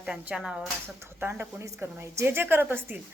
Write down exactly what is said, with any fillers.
त्यांच्या नावावर असं थोतांड कोणीच करू नये. जे जे करत असतील